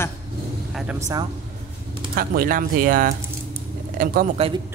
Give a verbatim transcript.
hai trăm sáu mươi. H mười lăm thì à, em có một cây vít